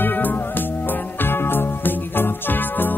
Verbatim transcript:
(no speech)